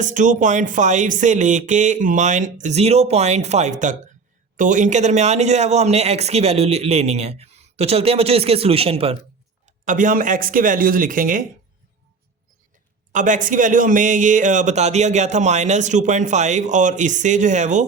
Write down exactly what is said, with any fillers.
Two point five से लेके mine zero point five तक, तो इनके दरमियान ही जो है वो हमने x की वैल्यू लेनी है। तो चलते हैं बच्चों इसके सोल्यूशन पर। अभी हम x के वैल्यूज़ लिखेंगे। अब x की वैल्यू हमें ये बता दिया गया था माइनस टू पॉइंट फाइव और इससे जो है वो